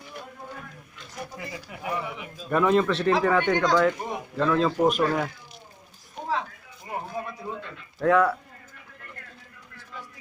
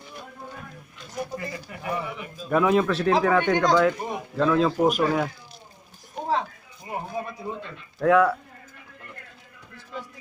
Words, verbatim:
Ganon yung presidente natin, kabait. Ganon yung puso niya. Kaya